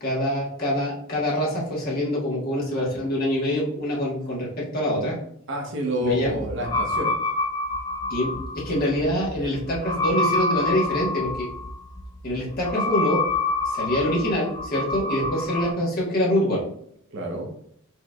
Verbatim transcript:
cada, cada, cada raza fue saliendo como con una separación de un año y medio, una con, con respecto a la otra. Ah, sí, lo, las expansiones. Y es que en realidad en el StarCraft dos lo hicieron de manera diferente, porque en el StarCraft uno salía el original, ¿cierto? Y después salió la expansión que era Brood War. Claro.